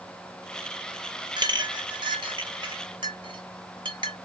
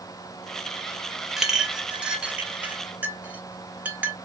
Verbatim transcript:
(no speech)